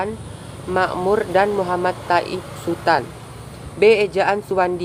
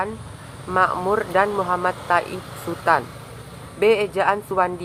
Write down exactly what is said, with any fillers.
Makmur dan Muhammad Taif Sultan. B. Ejaan Suwandi.